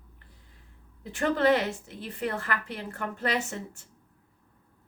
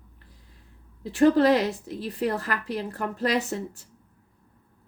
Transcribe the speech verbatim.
The trouble is that you feel happy and complacent.